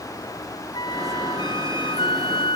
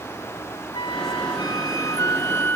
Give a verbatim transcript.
(no speech)